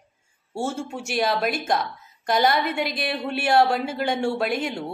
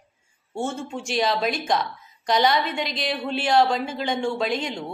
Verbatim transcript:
ಊದು ಪೂಜೆಯ ಬಳಿಕ ಕಲಾವಿದರಿಗೆ ಹುಲಿಯ ಬಣ್ಣಗಳನ್ನು ಬಳಿಯಲು